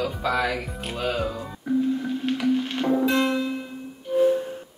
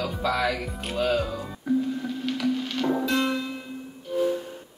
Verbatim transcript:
Lo-Fi Glow.